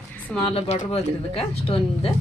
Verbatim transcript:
Small border ಬರ್ತದೆ ಇದಕ್ಕೆ ಸ್ಟೋನಿಂದ.